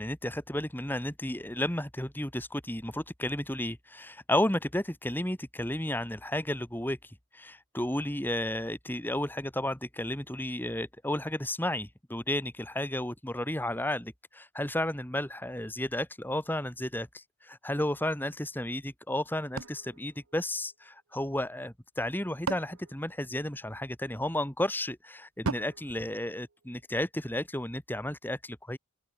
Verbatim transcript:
ان انت اخدت بالك منها ان انت لما هتهدي وتسكتي المفروض تتكلمي تقولي ايه؟ اول ما تبداي تتكلمي تتكلمي عن الحاجه اللي جواكي. تقولي آه ت- اول حاجه طبعا تتكلمي تقولي آه اول حاجه تسمعي بودانك الحاجه وتمرريها على عقلك. هل فعلا الملح آه، زياده اكل؟ اه فعلا زياده اكل. هل هو فعلا قال تسلم ايدك؟ اه فعلا قال تسلم ايدك. بس هو آه، التعليل الوحيد على حته الملح الزياده مش على حاجه تانية. هو ما انكرش ان الاكل آه، انك تعبت في الاكل وان انت عملت اكل كويس.